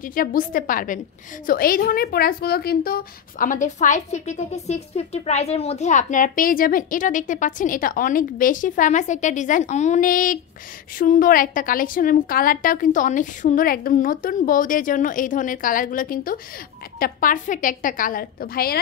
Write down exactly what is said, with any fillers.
যেটা বুঝতে পারবেন। সো এই ধরনের প্রোডাক্টসগুলো কিন্তু আমাদের ফাইভ ফিফটি থেকে সিক্স ফিফটি প্রাইজের মধ্যে আপনারা পেয়ে যাবেন। এটা দেখতে পাচ্ছেন, এটা অনেক বেশি ফেমাস একটা ডিজাইন, অনেক সুন্দর একটা কালেকশন এবং কালারটাও কিন্তু অনেক সুন্দর। একদম নতুন বউদের জন্য এই ধরনের কালারগুলো কিন্তু একটা পারফেক্ট একটা কালার। তো ভাইয়েরা